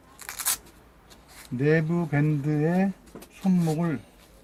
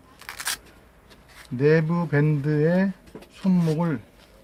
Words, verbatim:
내부 밴드의 손목을